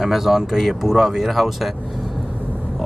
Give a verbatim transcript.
Amazon का ये पूरा वेयर हाउस है